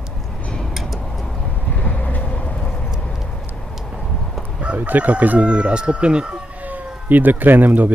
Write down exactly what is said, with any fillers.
Vidite kako izgledaju raslopljeni i da krenem da objavim.